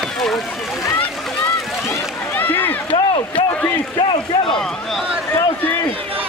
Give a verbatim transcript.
Keith, go! Go, Keith! Go! Get him! Go, Keith!